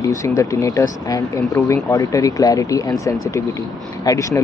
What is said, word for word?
reducing the tinnitus and improving auditory clarity and sensitivity. Additionally,